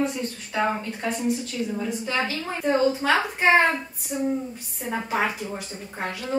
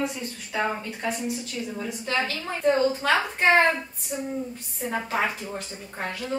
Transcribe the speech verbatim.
се изтощавам и така си мисля, че и завързвам. Да, има. От малко така съм се напартила, ще го кажа, но